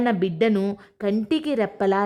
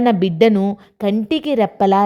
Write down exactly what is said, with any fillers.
తన బిడ్డను కంటికి రెప్పలా